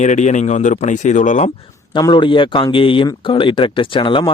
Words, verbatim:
நேரடியாக நீங்கள் வந்து விற்பனை செய்து கொள்ளலாம். நம்மளுடைய காங்கேயம் காலை டிராக்டர்ஸ் சேனலை